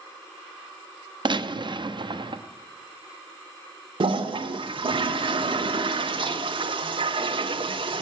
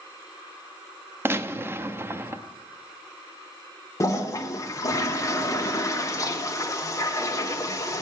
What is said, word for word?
(no speech)